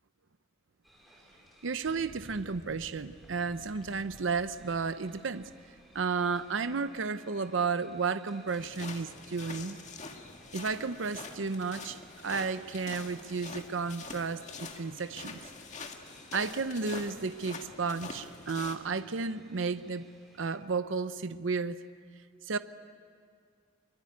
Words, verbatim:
Usually different compression, and sometimes less, but it depends. Uh, I'm more careful about what compression is doing. If I compress too much, I can reduce the contrast between sections. I can lose the kick sponge. Uh, I can make the uh, vocal sit weird. So